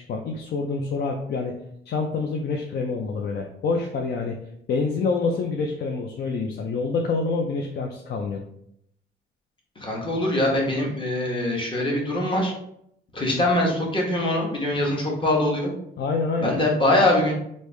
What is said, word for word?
Bak ilk sorduğum soru yani çantamızda güneş kremi olmalı böyle. Boş ver yani. Benzin olmasın, güneş kremi olsun, öyle diyeyim sana. Yolda kalalım ama güneş kremsiz kalmayalım. Kanka olur ya, ve benim ee, şöyle bir durum var. Kıştan ben stok yapıyorum onu. Biliyorsun yazın çok pahalı oluyor. Aynen aynen. Ben de bayağı bir gün